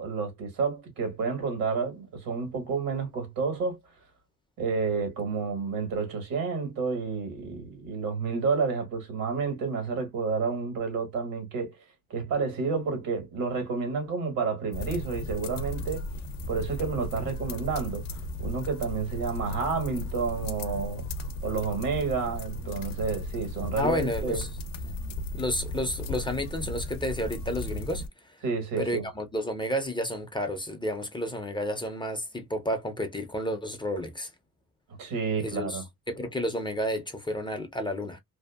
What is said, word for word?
Los T-Soft que pueden rondar son un poco menos costosos, eh, como entre ochocientos y, y los mil dólares aproximadamente. Me hace recordar a un reloj también que, que es parecido porque lo recomiendan como para primerizos y seguramente por eso es que me lo están recomendando. Uno que también se llama Hamilton o, o los Omega, entonces sí, son relojes. Ah, bueno, que... los, los, los, los Hamilton son los que te decía ahorita los gringos. Sí, sí, Pero sí. digamos, los Omega sí ya son caros. Digamos que los Omega ya son más tipo para competir con los Rolex. Sí, claro. Esos, eh, porque los Omega de hecho fueron al- a la luna.